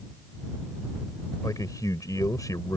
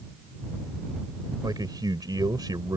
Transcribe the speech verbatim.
like a huge eel. She